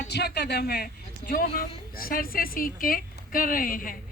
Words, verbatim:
अच्छा कदम है जो हम सर से सीख के कर रहे हैं।